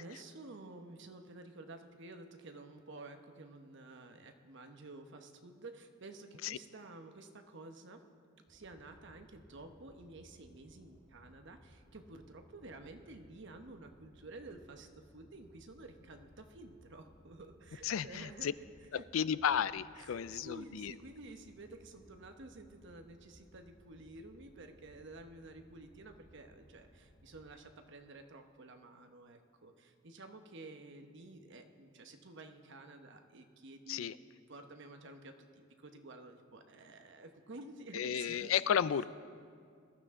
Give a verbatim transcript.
Adesso no mi sono appena ricordato perché io ho detto che da un po', ecco, che non, eh, mangio fast food. Penso che Sì. questa questa cosa sia nata anche dopo i miei sei mesi in Canada, che purtroppo veramente lì hanno una cultura del fast food in cui sono ricaduta fin troppo. Sì, sì, a piedi pari, come si suol Sì, sì, dire. quindi si vede che son tornata e ho sentito la necessità di pulirmi perché darmi una ripulitina perché, cioè, mi sono lasciata prendere troppo la mano, ecco. Diciamo che lì è mhmm, cioè se tu vai in Canada e Sì. chiedi: "Portami a mangiare un piatto tipico", ti guardano tipo: "Eh?" Quindi nel Ehm, ecco senso l'hamburg